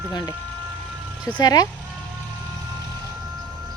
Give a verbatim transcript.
ఇదిగోండి చూసారా